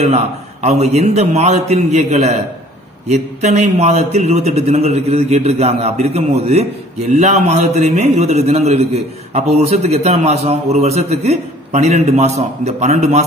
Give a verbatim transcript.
அவங்க எந்த மாதத்திலும் கேட்கல, எத்தனை மாதத்தில் இருபத்தி எட்டு தினங்கள் இருக்கிறது கேட்டிருக்காங்க. அப்படி இருக்கும் போது எல்லா மாதத்திலுமே இருபத்தி எட்டு தினங்கள் இருக்கு. அப்போ ஒரு வருஷத்துக்கு எத்தனை மாசம்? ஒரு வருஷத்துக்கு பனிரெண்டு மாசம். இந்த பன்னெண்டு மாசம்